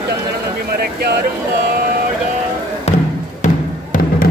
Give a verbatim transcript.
Jangan lagi mereka rumah.